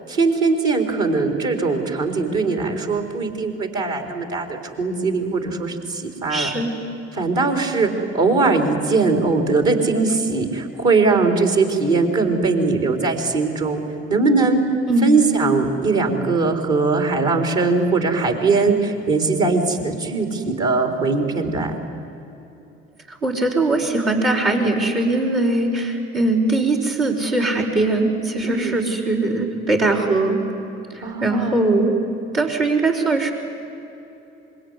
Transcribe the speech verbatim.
天天见，可能这种场景对你来说不一定会带来那么大的冲击力，或者说是启发了。是。反倒是偶尔一见偶得的惊喜，会让这些体验更被你留在心中。能不能分享一两个和海浪声或者海边联系在一起的具体的回忆片段？我觉得我喜欢大海也是因为，嗯，第一次去海边其实是去北戴河，然后当时应该算是